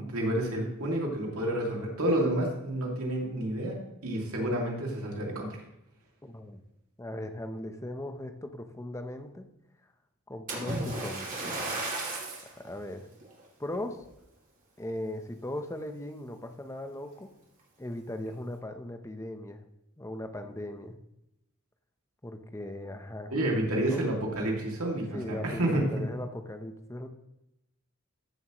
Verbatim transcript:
Te digo, eres el único que lo podría resolver. Todos los demás no tienen ni idea y seguramente se saldría de control. Vamos. A ver, analicemos esto profundamente con pros y contras. A ver, pros, eh, si todo sale bien y no pasa nada loco, evitarías una, una epidemia o una pandemia. Porque, ajá. Sí, evitarías el apocalipsis zombie. Sí, o sea. evitarías el apocalipsis.